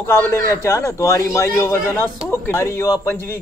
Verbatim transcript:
मुकाबले में अचान तुम्हारी माइयो वजन सौ तुम्हारी पंजवी